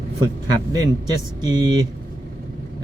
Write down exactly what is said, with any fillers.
ฝึกหัดเล่นเจ็ตสกี